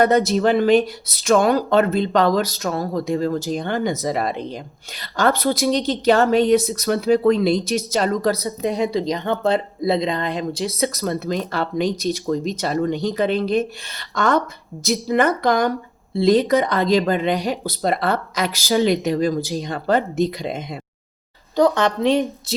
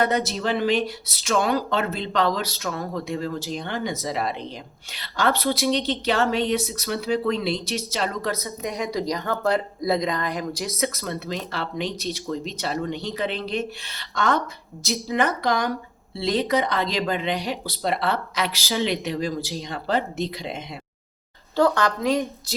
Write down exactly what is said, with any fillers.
ज़्यादा जीवन में स्ट्रॉन्ग और विल पावर स्ट्रॉन्ग होते हुए मुझे यहाँ नज़र आ रही है। आप सोचेंगे कि क्या मैं ये सिक्स मंथ में कोई नई चीज़ चालू कर सकते हैं, तो यहाँ पर लग रहा है मुझे सिक्स मंथ में आप नई चीज़ कोई भी चालू नहीं करेंगे। आप जितना काम लेकर आगे बढ़ रहे हैं उस पर आप एक्शन लेते हुए मुझे यहाँ पर दिख रहे हैं। तो आपने